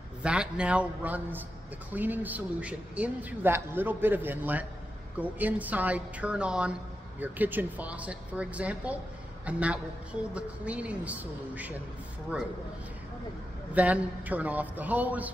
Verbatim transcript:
That now runs the cleaning solution in through that little bit of inlet, go inside, turn on your kitchen faucet, for example, and that will pull the cleaning solution through. Then turn off the hose,